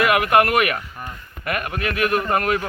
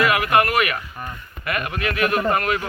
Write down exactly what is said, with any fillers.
അവര് തന്നു പോയാ ഏഹ് അപ്പൊ നീ എന്ത് ചെയ്തു തന്നു പോയി